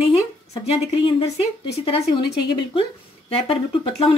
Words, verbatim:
हैं, सब्जियां दिख रही हैं अंदर से, तो इसी तरह से होने चाहिए बिल्कुल। रैपर बिल्कुल पतला होना